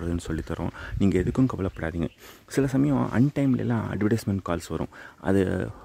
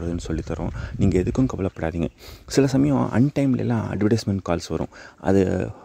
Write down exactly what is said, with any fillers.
பண்ணுறதுன்னு சொல்லித்தரோம். நீங்கள் எதுக்கும் கவலைப்படாதீங்க. சில சமயம் அன்டைம்லலாம் அட்வர்டைஸ்மெண்ட் கால்ஸ் வரும். அது